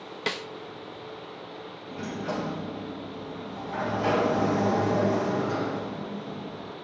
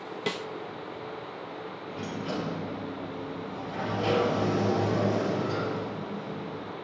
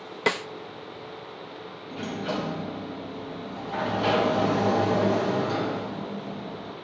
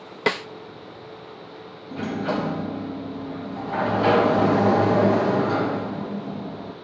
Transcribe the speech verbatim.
(no speech)